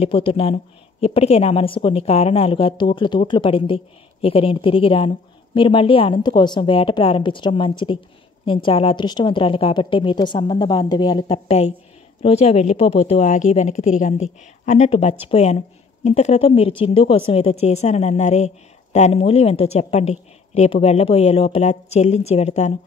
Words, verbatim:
వెళ్ళిపోతున్నాను. ఇప్పటికే నా మనసు కొన్ని కారణాలుగా తూట్లు తూట్లు పడింది. ఇక నేను తిరిగి రాను. మీరు మళ్ళీ అనంత్ కోసం వేట ప్రారంభించడం మంచిది. నేను చాలా అదృష్టవంతురాలి కాబట్టే మీతో సంబంధ బాంధవ్యాలు తప్పాయి. రోజా వెళ్ళిపోబోతూ ఆగి వెనక్కి తిరిగంది. అన్నట్టు మర్చిపోయాను. ఇంత క్రితం మీరు చిందు కోసం ఏదో చేశానని అన్నారే, దాని మూల్యం ఎంతో చెప్పండి. రేపు వెళ్ళబోయే లోపల చెల్లించి వెడతాను.